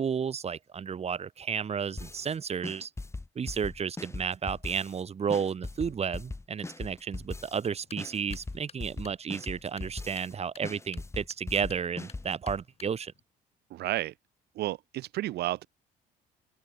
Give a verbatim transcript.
tools like underwater cameras and sensors, researchers could map out the animal's role in the food web and its connections with the other species, making it much easier to understand how everything fits together in that part of the ocean. Right. Well, it's pretty wild